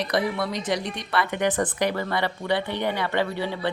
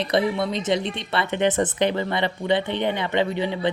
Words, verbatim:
કહ્યું મમ્મી જલ્દીથી પાંચ હજાર સબસ્ક્રાઈબર મારા પૂરા થઈ જાય અને આપણા વિડીયોને